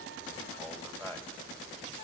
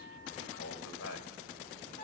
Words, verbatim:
Oh, we're back.